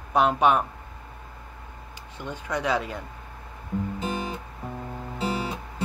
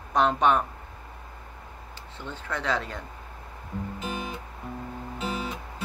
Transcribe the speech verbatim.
Bom, bom. So let's try that again.